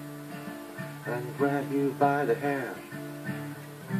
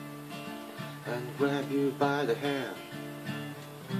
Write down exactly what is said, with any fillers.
and grab you by the hair.